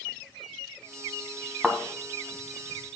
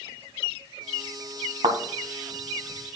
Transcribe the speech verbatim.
(no speech)